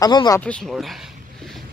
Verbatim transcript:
अब हम वापस मोड़